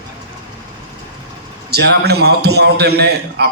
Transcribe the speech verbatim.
જ્યારે આપણે mouth to mouth એમને